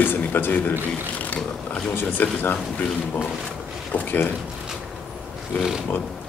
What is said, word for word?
있으니까 저희들 뭐 하중시는 세트장, 우리는 뭐 복회, 뭐